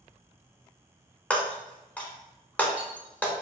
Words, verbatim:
(no speech)